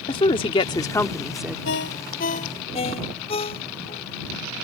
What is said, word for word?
As soon as he gets his company, he said.